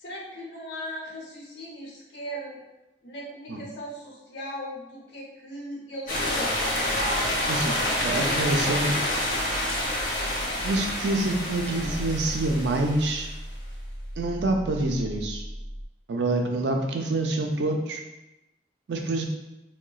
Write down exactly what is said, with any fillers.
Será que não há raciocínio sequer na Hum. comunicação social do que é que eles querem passar? Também pensando, isto dizem que é que influencia mais, não dá para dizer isso. A verdade é que não dá porque influenciam todos, mas por isso